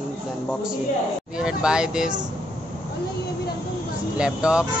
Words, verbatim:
unboxing. We had buy this laptop